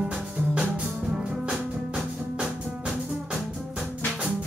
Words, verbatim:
(no speech)